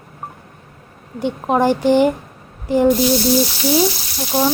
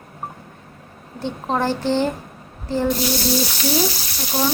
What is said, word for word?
দেখ কড়াইতে তেল দিয়ে দিয়েছি, এখন